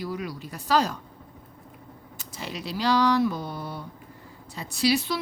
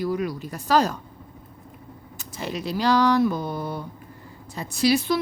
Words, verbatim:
비율을 우리가 써요. 자, 예를 들면 뭐 자, 질소